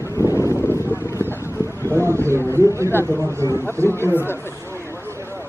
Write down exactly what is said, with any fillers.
Francia, México, tomando el triple.